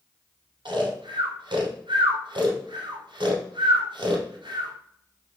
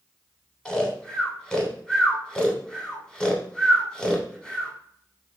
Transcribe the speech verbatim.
(no speech)